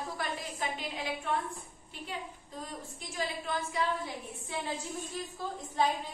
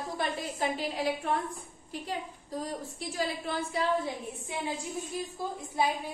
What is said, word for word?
contain electrons, ठीक है, तो उसके जो इलेक्ट्रॉन्स क्या हो जाएंगे, इससे एनर्जी मिल गई उसको, इस लाइट